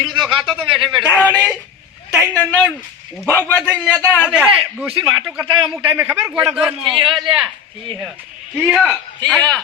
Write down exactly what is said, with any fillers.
તો ખાતો તો બેઠે બેઠે તાણી તઈ નન ઉભા ઉભા થઈને લેતા હતા ડોસી વાતો કરતા અમુક ટાઈમે ખબર ગોડા ગોળ ઠી હ લ્યા ઠી હ ઠી હ ઠી હ